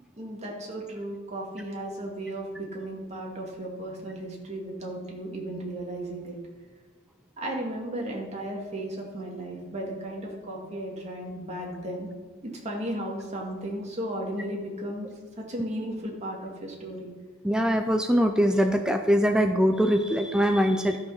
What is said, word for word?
Mm, That's so true. Coffee has a way of becoming part of your personal history without you even realizing it. I remember entire phase of my life by the kind of coffee I drank back then. It's funny how something so ordinary becomes such a meaningful part of your story. Yeah, I've also noticed that the cafes that I go to reflect my mindset.